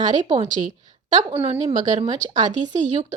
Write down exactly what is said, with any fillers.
किनारे पहुंचे तब उन्होंने मगरमच्छ आदि से युक्त